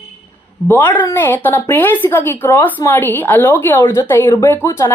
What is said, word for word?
ಬಾರ್ಡರ್ನೇ ತನ್ನ ಪ್ರೇಯಸಿಗಾಗಿ ಕ್ರಾಸ್ ಮಾಡಿ ಅಲ್ಲೋಗಿ ಅವಳ ಜೊತೆ ಇರಬೇಕು, ಚೆನ್ನಾಗಿ